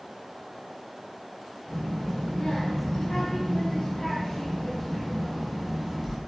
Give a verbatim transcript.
Yes, I think the distraction gets rid of.